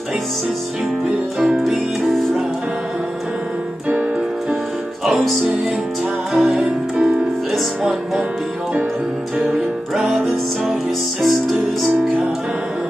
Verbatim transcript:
Places you will be from. Closing time. This one won't be open till your brothers or your sisters come.